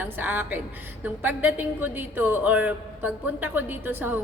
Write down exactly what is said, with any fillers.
Sa akin, nung pagdating ko dito or pagpunta ko dito sa Hong